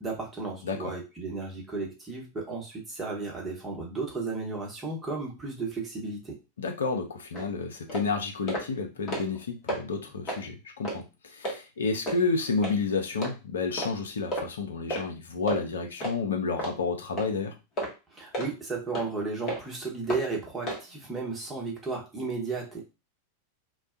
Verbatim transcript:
d'appartenance, tu vois? D'accord. Et puis l'énergie collective peut ensuite servir à défendre d'autres améliorations comme plus de flexibilité. D'accord, donc au final, heu, cette énergie collective, elle peut être bénéfique pour d'autres sujets, je comprends. Et est-ce que ces mobilisations, bah, elles changent aussi la façon dont les gens ils voient la direction ou même leur rapport au travail d'ailleurs? Oui, ça peut rendre les gens plus solidaires et proactifs même sans victoire immédiate.